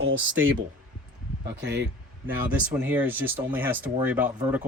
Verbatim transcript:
all stable. Okay, now this one here is just only has to worry about vertical